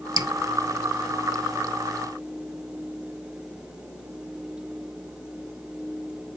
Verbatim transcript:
(no speech)